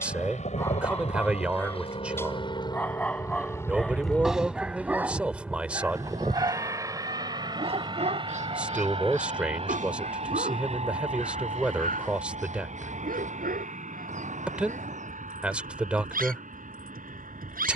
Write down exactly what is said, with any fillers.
say, come and have a yarn with John. Nobody more welcome than yourself, my son. Still more strange was it to see him in the heaviest of weather cross the deck. Captain? Asked the doctor.